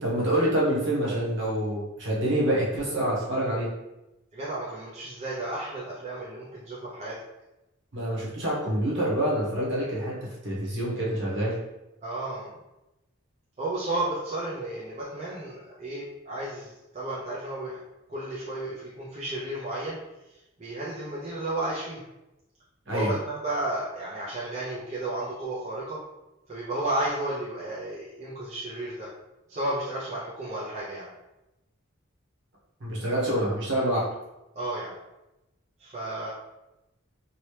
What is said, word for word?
طب ما تقولي طب الفيلم عشان لو شدني باقي القصة هتفرج عليه. يا جدع ما كملتوش ازاي؟ ده احلى الافلام اللي ممكن تشوفها في حياتك. ما انا ما شفتوش على الكمبيوتر بقى، انا اتفرجت عليه كده حتى في التلفزيون كان شغال. اه، هو بص، هو باختصار ان ان باتمان ايه عايز، طبعا انت عارف ان هو بي- كل شويه في يكون في شرير معين بيهدد المدينه اللي هو عايش فيها. فهو ايوه. باتمان بقى يعني عشان غني وكده وعنده قوه خارقه، فبيبقى هو عايز هو اللي يبقى ينقذ الشرير ده، سواء ما بيشتغلش مع الحكومه ولا حاجه يعني. ما بيشتغلش ولا بيشتغل لوحده؟ اه يعني. ف